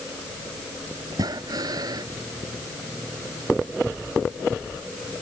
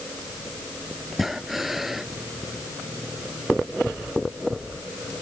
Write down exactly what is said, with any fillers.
(no speech)